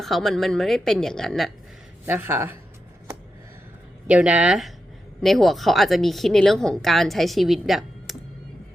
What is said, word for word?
เขามันมันไม่ได้เป็นอย่างนั้นน่ะนะคะเดี๋ยวนะในหัวเขาอาจจะมีคิดในเรื่องของการใช้ชีวิตแบบ